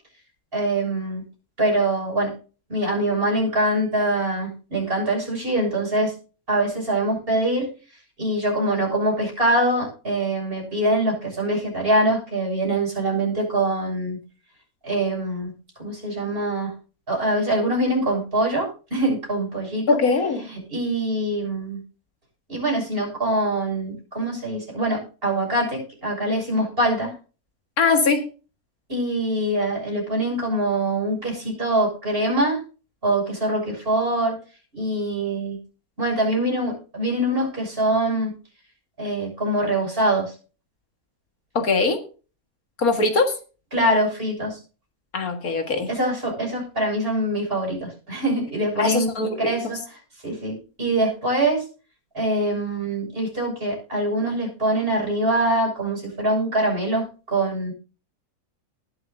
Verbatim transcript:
Em, pero bueno, mi- a mi mamá le encanta, le encanta el sushi, entonces a veces sabemos pedir y yo como no como pescado, eh, me piden los que son vegetarianos, que vienen solamente con, em, ¿cómo se llama? O- A veces algunos vienen con pollo, con pollito, Okey. y, y bueno, sino con, ¿cómo se dice? Bueno, aguacate, que acá le decimos palta, Ah, sí. y eh, le ponen como un quesito crema o queso roquefort y bueno, también vienen, vienen unos que son eh, como rebozados, Okey. ¿Como fritos? claro, fritos. Ah, okey, okey. Esos, son- esos para mí son mis favoritos. Y le Ah, esos ponen son muy queso, ricos. sí, sí. Y después em, he visto que algunos les ponen arriba como si fuera un caramelo con